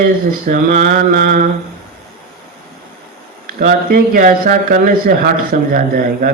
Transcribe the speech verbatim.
समाना। कहते हैं कि ऐसा करने से हठ समझा जाएगा।